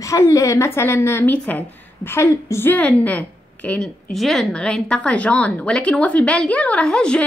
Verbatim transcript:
بحال مثلا مثال بحال جون، كاين جون غينطق جون ولكن هو في البال ديالو راه جون.